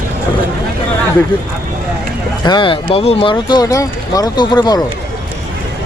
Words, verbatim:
দেখি, হ্যাঁ বাবু মারো তো, এটা মারো তো, উপরে মারো।